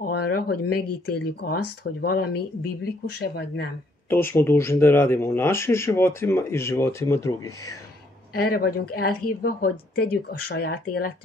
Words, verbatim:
arra, hogy megítéljük azt, hogy valami biblikus-e vagy nem. To smo dužni da radimo u našim životima i životima drugih. Erre vagyunk elhívva, hogy tegyük a saját életünket